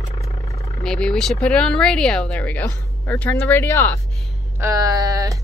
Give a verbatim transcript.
Maybe we should put it on radio. There we go. Or turn the radio off. Uh,